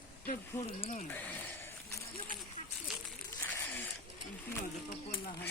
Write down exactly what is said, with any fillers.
छोडून